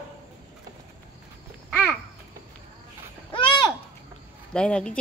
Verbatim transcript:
À. Đây là cái